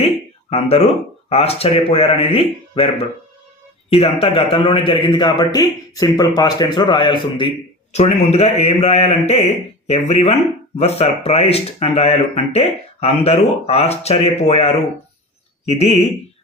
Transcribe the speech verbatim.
అందరూ ఆశ్చర్యపోయారనేది వెర్బ్. ఇదంతా గతంలోనే జరిగింది కాబట్టి సింపుల్ పాస్ట్ టెన్స్ లో రాయాల్సి ఉంది. చూడండి, ముందుగా ఏం రాయాలంటే ఎవ్రీ వన్ వాజ్ సర్ప్రైజ్డ్ అని రాయాలి. అంటే అందరూ ఆశ్చర్యపోయారు. ఇది